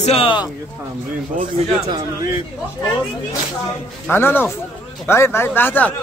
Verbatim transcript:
یه تمرین باز میگه تمرین حنانوف وحید وحید وحدت